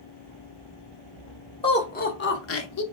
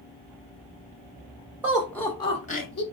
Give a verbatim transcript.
Oh, oh, oh,